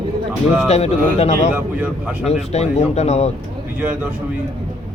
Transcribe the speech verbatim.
News time একটু ঘুমটা নামাও, নিউজ টাইম ঘুমটা নামাও। বিজয়া দশমী